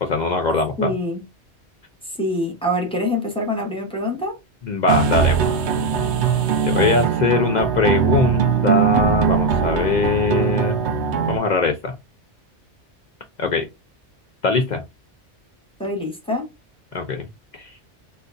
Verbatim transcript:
O sea, no nos acordamos tanto. Sí, sí. A ver, ¿quieres empezar con la primera pregunta? Va, dale. Te voy a hacer una pregunta. Vamos a ver. Vamos a agarrar esta. Ok. ¿Está lista? Estoy lista. Ok.